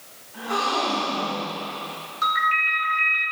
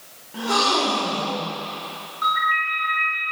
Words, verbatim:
(no speech)